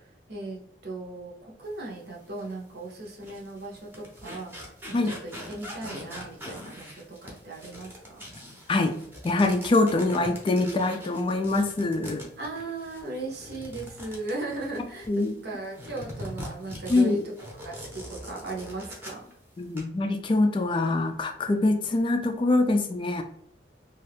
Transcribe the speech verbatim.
えー、と国内だとなんかおすすめの場所とか、ちょっと行ってみたいなみたいな場所とかってありますか？はい、やはり京都には行ってみたいと思います。ああ、嬉しいです。なんか京都のなんかどういうとこが好きとかありますか？うん、やっぱり京都は格別なところですね。